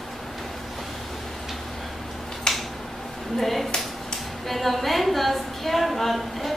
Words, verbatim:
Next, when a man does care what